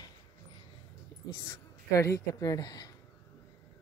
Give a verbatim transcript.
इस कढ़ी का पेड़ है।